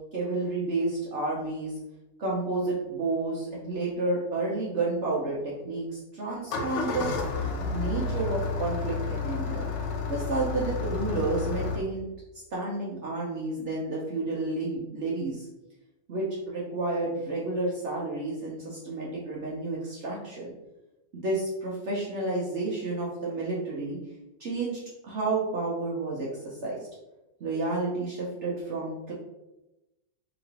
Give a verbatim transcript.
cavalry based armies, composite bows, and later early gunpowder techniques transformed the nature of conflict in India. The Sultanate rulers maintained standing armies, then the feudal le- levies, which required regular salaries and systematic revenue extraction. This professionalization of the military changed how power was exercised. Loyalty shifted from